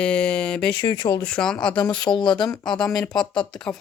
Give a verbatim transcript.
beşe üç oldu şu an. Adamı solladım. Adam beni patlattı kafamda.